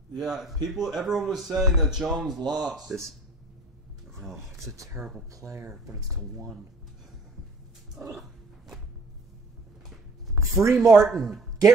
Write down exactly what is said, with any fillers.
Yeah, people, everyone was saying that Jones lost. This, oh, it's a terrible player, but it's to one. Free Martin. Get